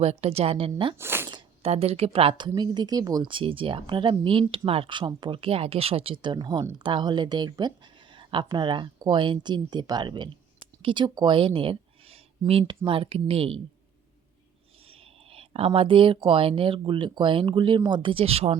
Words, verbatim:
একটা জানেন না তাদেরকে প্রাথমিক দিকেই বলছি যে আপনারা মিন্ট মার্ক সম্পর্কে আগে সচেতন হন, তাহলে দেখবেন আপনারা কয়েন চিনতে পারবেন। কিছু কয়েনের মিন্ট মার্ক নেই। আমাদের কয়েনের গুলি কয়েনগুলির মধ্যে যে স্বর্ণ